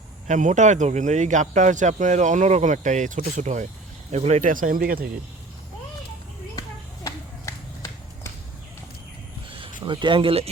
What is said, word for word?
হ্যাঁ মোটা হয় তো, কিন্তু এই গাবটা হচ্ছে আপনার অন্যরকম একটা, এই ছোটো ছোটো হয় এগুলো। এটা আছে আমেরিকা থেকে। অ্যাঙ্গেলে